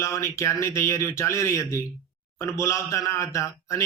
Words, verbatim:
બોલાવવાની ક્યારની તૈયારીઓ ચાલી રહી હતી પણ બોલાવતા ના હતા અને